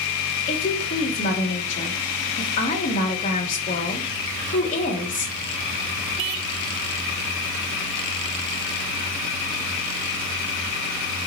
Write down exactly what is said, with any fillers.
If you please, Mother Nature, if I am not a ground squirrel, who is?